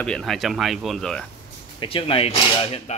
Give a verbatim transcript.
Điện hai trăm hai mươi vôn rồi. Cái chiếc này thì hiện tại